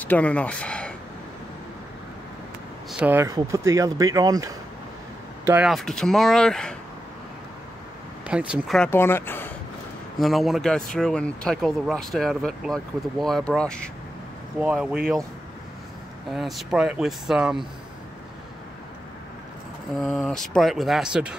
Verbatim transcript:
it's done enough. So we'll put the other bit on day after tomorrow, paint some crap on it, and then I want to go through and take all the rust out of it, like with a wire brush, wire wheel, and spray it with um, uh, spray it with acid